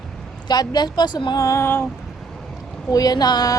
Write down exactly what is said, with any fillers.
God bless po sa mga kuya na